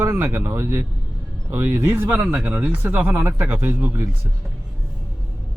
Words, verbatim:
করেন না কেন? ওই যে ওই রিলস বানান না কেন? রিলসে তখন অনেক টাকা, ফেসবুক রিলসে।